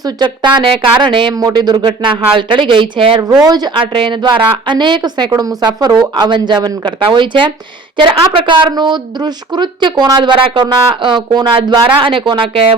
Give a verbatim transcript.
સૂચકતાને કારણે મોટી દુર્ઘટના હાલ ટળી ગઈ છે। રોજ આ ટ્રેન દ્વારા અનેક સેંકડો મુસાફરો આવન જાવન કરતા હોય છે, જ્યારે આ પ્રકારનું દુષ્કૃત્ય કોના દ્વારા કોના કોના દ્વારા અને કોના